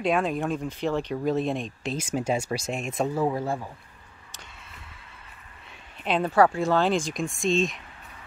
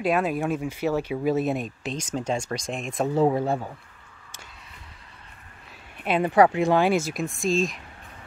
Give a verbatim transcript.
Down there, you don't even feel like you're really in a basement, as per se. It's a lower level. And the property line, as you can see,